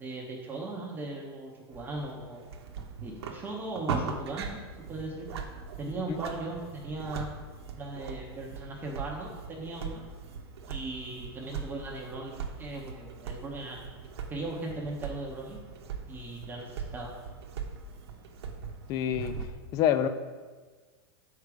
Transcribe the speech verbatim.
de, de Chodo, ¿no? De Mochocubán o... Sí, Chodo o Mochocubán, se puede decir. Tenía un par, yo tenía la de personajes bardos, tenía una. Y también tuve la de Broly, eh, porque quería urgentemente algo de Broly y la necesitaba. Sí, esa de Broly